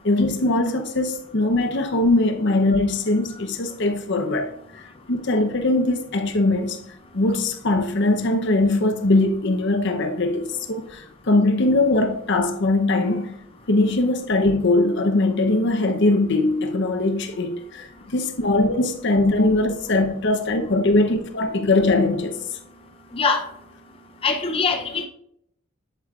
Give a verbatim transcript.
Every small success, no matter how mi- minor it seems, it's a step forward. And celebrating these achievements boosts confidence and reinforces belief in your capabilities. So, completing a work task on time, finishing a study goal, or maintaining a healthy routine, acknowledge it. These small wins strengthen your self trust and motivate you for bigger challenges. Yeah, I truly agree with